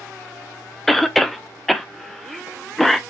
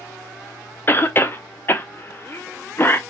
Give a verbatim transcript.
(no speech)